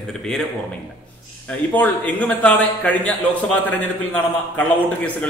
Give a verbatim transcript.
എന്നിട്ട് പേര് ഓർമ്മയില്ല. ഇപ്പോൾ എങ്ങുമെത്താതെ കഴിഞ്ഞ ലോക്സഭാ തെരഞ്ഞെടുപ്പിൽ നടന്ന കള്ളവോട്ട് കേസുകൾ